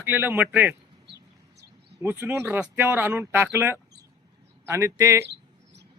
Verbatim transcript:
टाकलेलं मटेरियल उचलून रस्त्यावर आणून टाकलं आणि ते